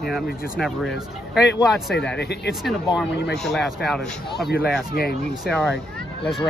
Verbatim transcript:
You know, I mean, it just never is. Hey, well, I'd say that. It's in the barn when you make the last out of, of your last game. You can say, all right, let's wrap.